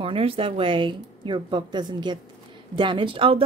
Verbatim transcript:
corners. That way your book doesn't get damaged. Although